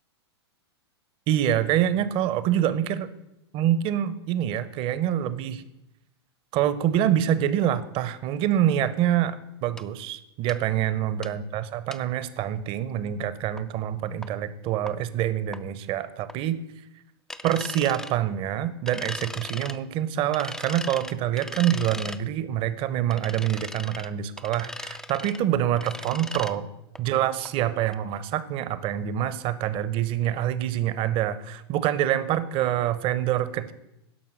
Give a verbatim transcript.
Iya, kayaknya kalau aku juga mikir mungkin ini ya, kayaknya lebih kalau aku bilang bisa jadi latah. Mungkin niatnya bagus. Dia pengen memberantas apa namanya stunting, meningkatkan kemampuan intelektual S D M Indonesia, tapi persiapannya dan eksekusinya mungkin salah. Karena kalau kita lihat kan di luar negeri mereka memang ada menyediakan makanan di sekolah, tapi itu benar-benar terkontrol. Jelas siapa yang memasaknya, apa yang dimasak, kadar gizinya, ahli gizinya ada. Bukan dilempar ke vendor ke